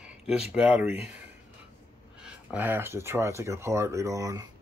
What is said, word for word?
This battery, I have to try to take apart later on.